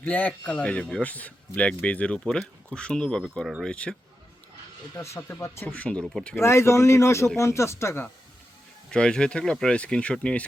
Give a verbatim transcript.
Black colour, এই যে viewers black বেজের উপরে খুব সুন্দরভাবে করা রয়েছে। এটার সাথে পাচ্ছেন খুব সুন্দর উপর থেকে প্রাইস অনলি নয়শো পঞ্চাশ টাকা। চয়েস হয়ে থাকলে আপনারা স্ক্রিনশট নিয়ে